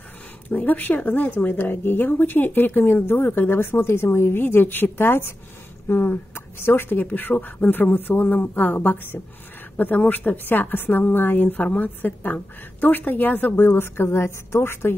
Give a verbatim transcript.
Ну и вообще, знаете, мои дорогие, я вам очень рекомендую, когда вы смотрите мои видео, читать все, что я пишу в информационном а, боксе. Потому что вся основная информация там. То, что я забыла сказать, то, что